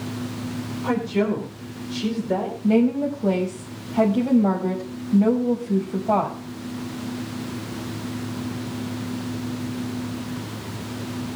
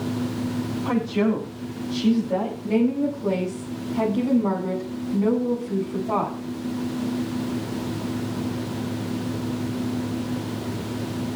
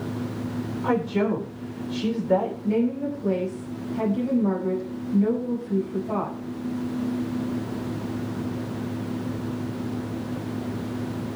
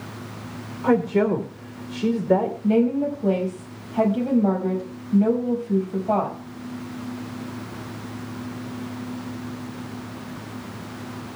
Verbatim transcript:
By Jove, she's that. Naming the place had given Margaret no little food for thought.